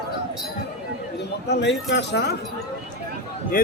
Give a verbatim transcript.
ఇది మొత్తం live cost